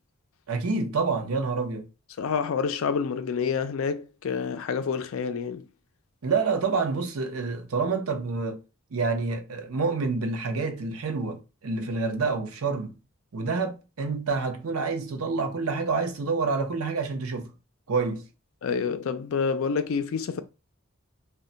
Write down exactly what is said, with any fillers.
اكيد طبعا، يا نهار ابيض. صراحة حوار الشعاب المرجانية هناك آه، حاجة فوق الخيال يعني. لا لا طبعا، بص آه، طالما انت ب- يعني آه، مؤمن بالحاجات الحلوه اللي في الغردقه وفي شرم ودهب، انت هتكون عايز تطلع كل حاجه وعايز تدور على كل حاجه عشان تشوفها كويس. ايوه، طب آه، بقول لك ايه، في سفر